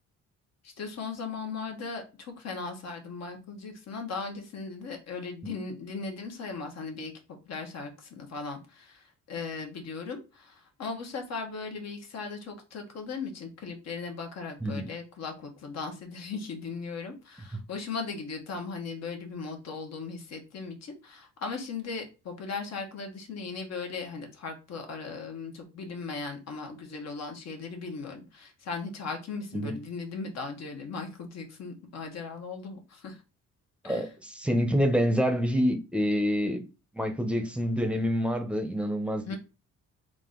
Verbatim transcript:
İşte son zamanlarda çok fena sardım Michael Jackson'a. Daha öncesinde de öyle din, dinlediğim sayılmaz. Hani bir iki popüler şarkısını falan e, biliyorum. Ama bu sefer böyle bilgisayarda çok takıldığım için kliplerine bakarak Hı böyle kulaklıkla dans ederek dinliyorum. Hoşuma da gidiyor, tam hani böyle bir modda olduğumu hissettiğim için. Ama şimdi popüler şarkıları dışında yeni böyle hani farklı ara, çok bilinmeyen ama güzel olan şeyleri bilmiyorum. Sen hiç hakim misin, hı. böyle dinledin mi daha önce, öyle Michael Jackson maceran oldu mu? Seninkine benzer bir e, Michael Jackson dönemim vardı. İnanılmaz Hı